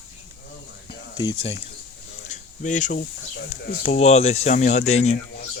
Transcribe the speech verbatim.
Ти цей вийшов у повали сьомій годині.